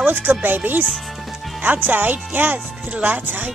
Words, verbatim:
What's good, babies? Outside, yes, it's outside.